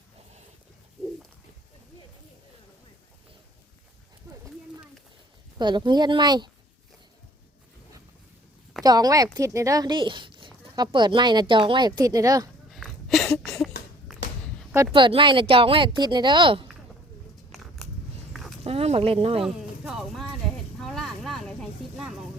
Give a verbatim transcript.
เปิดโรงเรียนใหม่จองไว้ทิศในเด้อดิเขาเปิดใหม่นะจองไว้ทิศในเด้อเปิดเปิดใหม่นะจองไว้ทิศในเด้ออ้าหมักเล่นหน่อยถอกมาเดี๋ยวเห็ดเท้าล่างล่างเดี๋ยวใช้ซิปน้ำออก